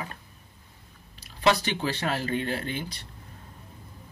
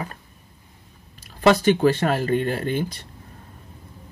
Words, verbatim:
First equation I'll rearrange.